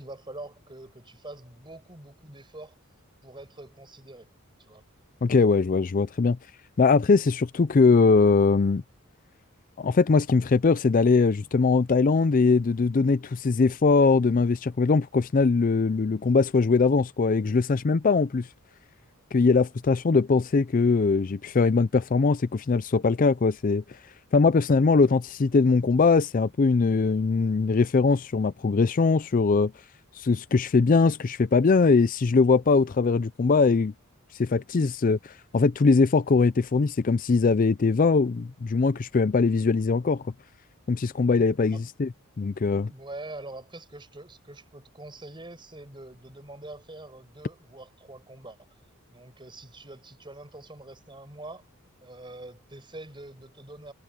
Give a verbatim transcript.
il va falloir que, que tu fasses beaucoup, beaucoup d'efforts pour être considéré, tu vois. Ok, ouais, je vois, je vois très bien. Bah, après, c'est surtout que, euh, en fait, moi, ce qui me ferait peur, c'est d'aller euh, justement en Thaïlande et de, de donner tous ces efforts, de m'investir complètement pour qu'au final, le, le- le combat soit joué d'avance, quoi, et que je le sache même pas en plus. Qu'il y ait la frustration de penser que euh, j'ai pu faire une bonne performance et qu'au final, ce soit pas le cas, quoi. C'est... Enfin, moi, personnellement, l'authenticité de mon combat, c'est un peu une, une- une référence sur ma progression, sur euh, ce, ce que je fais bien, ce que je fais pas bien. Et si je le vois pas au travers du combat et c'est factice, euh, en fait, tous les efforts qui auraient été fournis, c'est comme s'ils avaient été vains, ou du moins que je peux même pas les visualiser encore, quoi. Comme si ce combat, il n'avait pas Ah, existé. Donc, euh, ouais, alors après, ce que je, te- ce que je peux te conseiller, c'est de, de demander à faire deux, voire trois combats. Donc, euh, si tu as, si tu as l'intention de rester un mois, euh, t'essayes de, de te donner